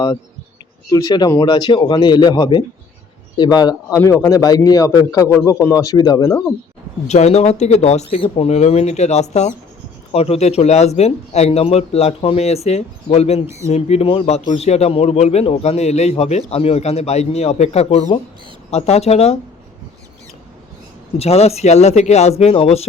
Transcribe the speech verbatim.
তুলসিহাটা মোড় আছে, ওখানে এলে হবে। এবার আমি ওখানে বাইক নিয়ে অপেক্ষা করব, কোনো অসুবিধা হবে না। জয়নগর থেকে দশ থেকে পনেরো মিনিটের রাস্তা, অটোতে চলে আসবেন। এক নম্বর প্ল্যাটফর্মে এসে বলবেন নিমপিট মোড় বা তুলসিহাটা মোড় বলবেন, ওখানে এলেই হবে। আমি ওইখানে বাইক নিয়ে অপেক্ষা করব। আর তাছাড়া যারা শিয়ালদা থেকে আসবেন অবশ্যই